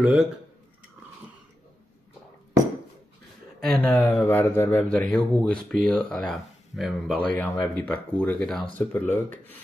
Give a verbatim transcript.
Leuk. En uh, we, waren daar, we hebben daar heel goed gespeeld. Ah, ja, we hebben ballen gedaan, we hebben die parcours gedaan, superleuk.